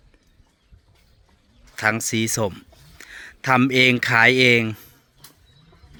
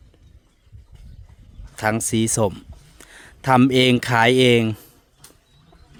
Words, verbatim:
ทั้งสีส้มทำเองขายเอง